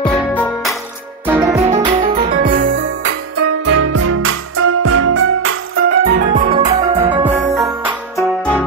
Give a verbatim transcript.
(no speech)